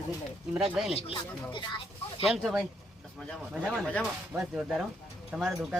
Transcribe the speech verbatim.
ઇમરાજભાઈ ને કેમ છો ભાઈ? મજામાં મજામાં બસ જોરદાર. તમારા દુકાન